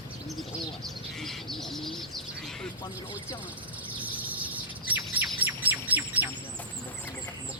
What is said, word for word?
วิดีโออ่ะหมวดนี้ปืนบอลวิดีโอจังน้ำเยอะบกบกบก